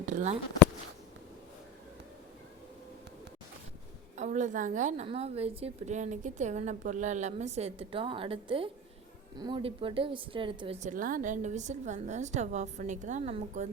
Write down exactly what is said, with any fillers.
விட்டுறலாம். அவ்வளோதாங்க, நம்ம வெஜ்ஜு பிரியாணிக்கு தேவையான பொருள் எல்லாமே சேர்த்துட்டோம். அடுத்து மூடி போட்டு விசில் எடுத்து வச்சிடலாம். ரெண்டு விசில் வந்தோம் ஸ்டவ் ஆஃப் பண்ணிக்கலாம். நமக்கு வந்து